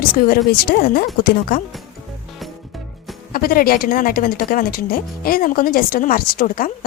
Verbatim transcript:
ഒരു സ്ക്യൂവർ ഉപയോഗിച്ചിട്ട് അതൊന്ന് കുത്തി നോക്കാം. അപ്പോൾ ഇത് റെഡി ആയിട്ടുണ്ട്, നന്നായിട്ട് വെന്തിട്ടൊക്കെ വന്നിട്ടുണ്ട്. ഇനി നമുക്കൊന്ന് ജസ്റ്റ് ഒന്ന് മറിച്ചിട്ട് കൊടുക്കാം.